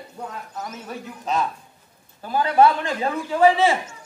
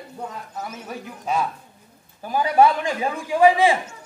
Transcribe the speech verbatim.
જો આમી વઈ ગયું હા તમારે બા મને વેલું કહેવાય ને